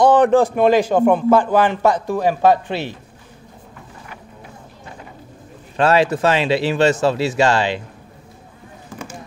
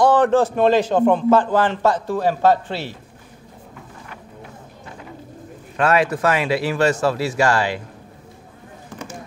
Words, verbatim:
all those knowledge are from part one, part two, and part three. Try to find the inverse of this guy.